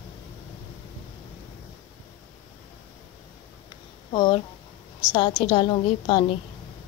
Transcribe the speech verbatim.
और साथ ही डालूँगी पानी।